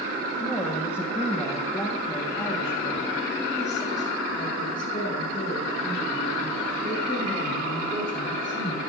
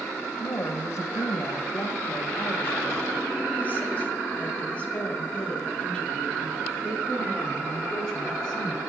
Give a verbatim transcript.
Mary was a brunette, black-haired Irishwoman, whose subsequent despair and failure in interviewing her frequent women and unfortunate son